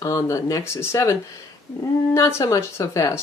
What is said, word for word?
on the Nexus seven, not so much so fast.